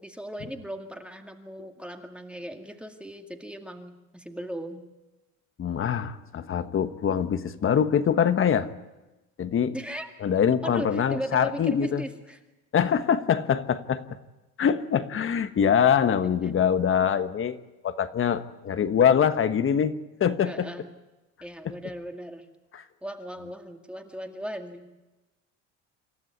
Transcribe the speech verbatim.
di Solo ini belum pernah nemu kolam renangnya kayak gitu sih, jadi emang masih belum. Hmm, ah, salah satu peluang bisnis baru itu kan kayak, jadi ngadain kolam renang Syar'i gitu. Ya, namanya juga udah ini otaknya nyari uang lah kayak gini nih. Ya benar-benar, uang uang uang, cuan cuan cuan.